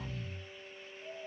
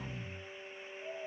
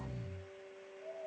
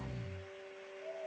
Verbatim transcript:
(no speech)